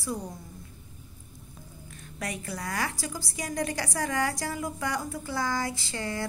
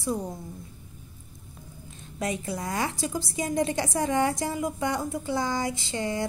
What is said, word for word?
langsung. Baiklah, cukup sekian dari Kak Sarah. Jangan lupa untuk like, share,